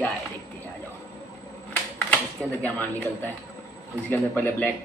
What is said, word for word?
क्या है देखते हैं, आ जाओ। इसके अंदर क्या माल निकलता है। इसके अंदर पहले ब्लैक